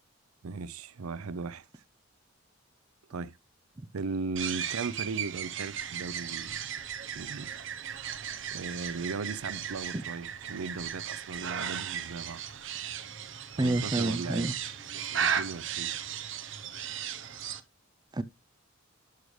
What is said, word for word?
ماشي، واحد واحد. طيب الكام فريق يبقى مشارك في الدوري الإنجليزي؟ آه، الإجابة دي ساعات بتلخبط شوية، كمية دوريات أصلا ليها عددهم مش زي بعض. أيوة تمنتاشر فعلا ولا أيوة. اتنين وعشرين؟